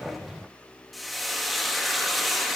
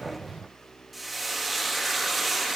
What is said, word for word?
(no speech)